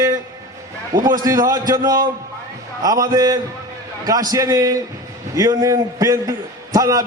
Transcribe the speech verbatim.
উপস্থিত হওয়ার জন্য আমাদের কাশিয়ানী ইউনিয়ন থানা